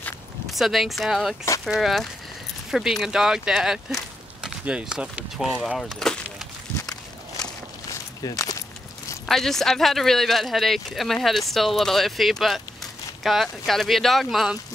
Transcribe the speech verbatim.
So thanks, Alex, for uh, for being a dog dad. Yeah, you slept for twelve hours yesterday. Good. I just I've had a really bad headache and my head is still a little iffy, but got gotta be a dog mom.